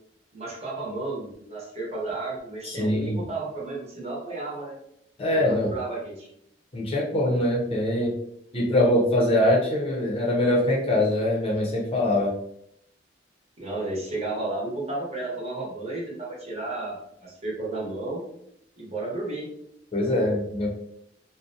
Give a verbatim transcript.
machucava a mão nas ferpas da árvore, mas que nem, nem Sim. contava pra mãe, porque senão apanhava, né? Aí É, ela não, cobrava a gente. não tinha como, né? Porque aí ir pra rua fazer arte era melhor ficar em casa, né? Minha mãe sempre falava. Não, daí chegava lá, não contava pra ela, tomava banho, tentava tirar as ferpas da mão e bora dormir. Pois é,